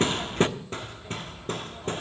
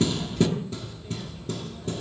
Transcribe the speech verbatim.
(no speech)